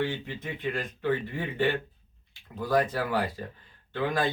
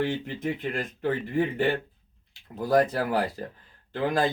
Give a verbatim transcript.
і піти через той двір, де була ця Мася. То вона